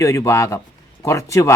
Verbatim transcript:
ഒരു ഭാഗം കുറച്ച്